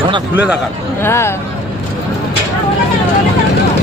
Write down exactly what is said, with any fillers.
খুলে দেখান। হ্যাঁ